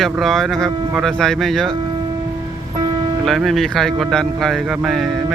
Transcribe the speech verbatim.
เรียบร้อยนะครับมอเตอร์ไซค์ไม่เยอะอะไรไม่มีใครกดดันใครก็ไม่